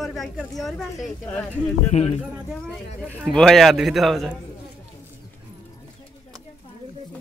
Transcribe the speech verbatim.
और बैक कर दिया और बहुत याद भी तो